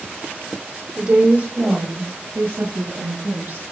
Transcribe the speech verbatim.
The day was warm, though subtly enclosed.